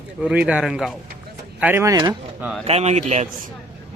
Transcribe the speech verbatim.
उरुई धारणगाव. अरे म्हणे ना काय मागितले आज?